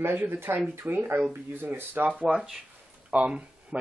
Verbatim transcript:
To measure the time between, I will be using a stopwatch. Um,